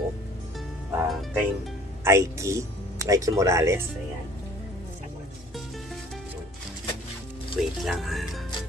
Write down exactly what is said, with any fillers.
uh, kay Aiki, Aiki Morales. Ayan. Wait lang ha.